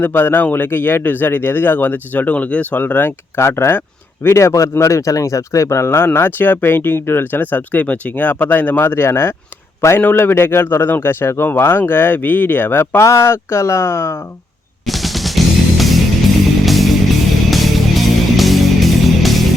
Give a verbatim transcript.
வந்து பார்த்தீங்கன்னா உங்களுக்கு ஏ டு Z இது எதுக்காக வந்துச்சு சொல்லிட்டு உங்களுக்கு சொல்கிறேன், காட்டுறேன். வீடியோ பார்க்கறதுக்கு முன்னாடி சேனல் நீங்கள் சப்ஸ்கிரைப் பண்ணலாம். நாச்சியா பெயிண்டிங் டியூட்டோரியல் சேனல் சப்ஸ்கிரைப் வச்சுக்கோங்க. அப்போ தான் இந்த மாதிரியான பயனுள்ள வீடியோக்கள் தொடர்ந்து உங்களுக்கு கஷ்டம். வாங்க வீடியோவை பார்க்கலாம்.